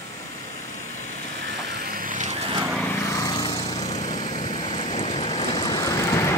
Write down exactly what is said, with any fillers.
(no speech)